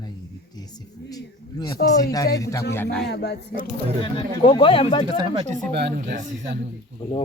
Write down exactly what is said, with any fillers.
Gogo yamba